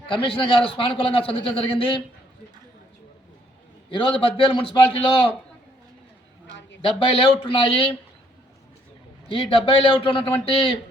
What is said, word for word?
Commissioner గారు స్మానుకూలంగా స్పందించడం జరిగింది. ఈరోజు బద్వేలు మున్సిపాలిటీలో డెబ్బై లేఅవుట్లు ఉన్నాయి. ఈ డెబ్బై లేఅవుట్లు ఉన్నటువంటి